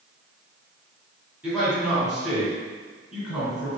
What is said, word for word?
If I do not mistake, you come from